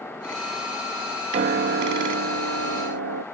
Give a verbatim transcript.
(no speech)